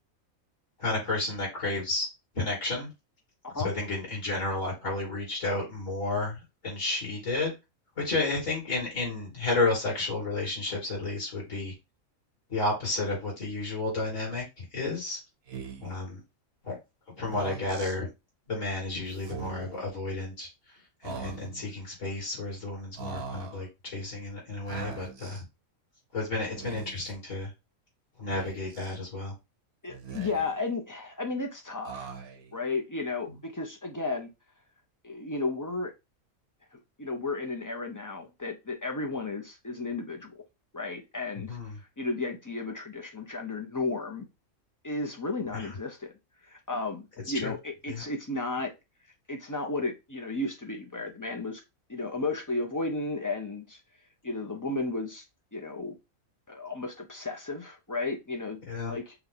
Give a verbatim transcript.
kind of person that craves connection. Uh-huh. So I think in, in general, I probably reached out more than she did, which I, I think in, in heterosexual relationships, at least, would be the opposite of what the usual dynamic is. Um, from what I gather, the man is usually the more avoidant and, and, and seeking space, whereas the woman's more kind of like chasing in, in a way. But uh, so it's been it's been interesting to navigate that as well. Yeah, and I mean it's tough, right? You know, because again, you know we're you know we're in an era now that that everyone is is an individual, right? And mm-hmm. you know the idea of a traditional gender norm is really non-existent. Um, it's you true. know, it, it's yeah. it's not it's not what it you know used to be, where the man was you know emotionally avoidant and you know the woman was you know almost obsessive, right? You know, yeah. like